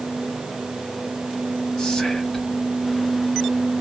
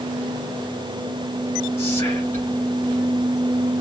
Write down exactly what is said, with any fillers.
Set.